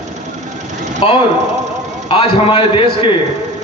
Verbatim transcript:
और आज हमारे देश के